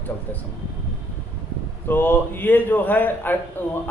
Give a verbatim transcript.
चलते समय। तो ये जो है